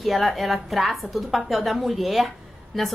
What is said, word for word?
que ela, ela traça todo o papel da mulher na